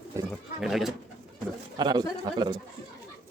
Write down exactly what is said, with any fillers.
Ada